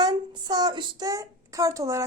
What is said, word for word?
Ben sağ üstte kart olarak